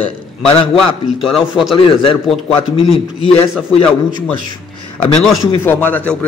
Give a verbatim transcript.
Maranguape, litoral Fortaleza, zero vírgula quatro milímetros. E essa foi a última, a menor chuva informada até o presente.